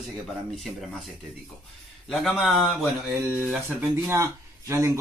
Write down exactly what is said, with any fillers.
que para mí siempre es más estético. La cama, bueno, el, la serpentina ya le encontré.